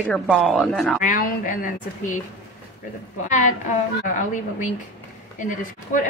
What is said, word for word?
bigger ball, and then I'll round, and then it's a P for the butt. Um, I'll leave a link in the description. What